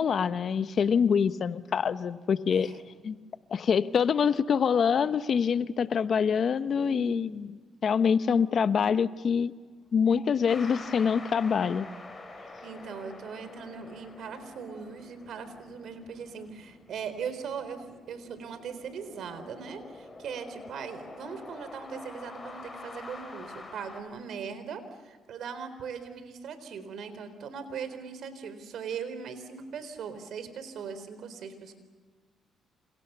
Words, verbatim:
enrolar, né? Encher linguiça, no caso, porque todo mundo fica rolando, fingindo que está trabalhando e realmente é um trabalho que muitas vezes você não trabalha. Então, eu tô entrando em parafusos, em parafusos mesmo, porque assim, é, eu, sou, eu, eu sou de uma terceirizada, né? Que é tipo, ai, vamos contratar um terceirizado pra não ter que fazer concurso. Eu pago uma merda pra dar um apoio administrativo, né? Então, eu tô no apoio administrativo, sou eu e mais cinco pessoas, seis pessoas, cinco ou seis pessoas.